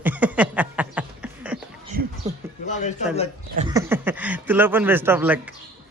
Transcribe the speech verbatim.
तुला best of लक. तुला पण बेस्ट ऑफ लक.